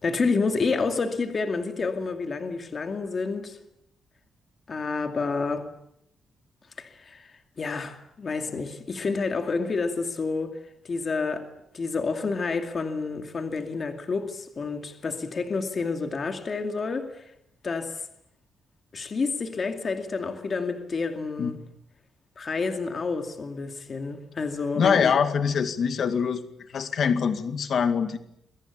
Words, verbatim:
Natürlich muss eh aussortiert werden. Man sieht ja auch immer, wie lang die Schlangen sind. Aber ja, weiß nicht. Ich finde halt auch irgendwie, dass es so dieser, diese Offenheit von, von Berliner Clubs und was die Techno-Szene so darstellen soll, das schließt sich gleichzeitig dann auch wieder mit deren Preisen aus, so ein bisschen. Also, Naja, finde ich jetzt nicht. Also du hast keinen Konsumzwang und die